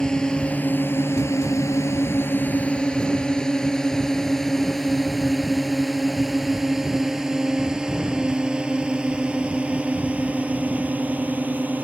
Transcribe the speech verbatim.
(no speech)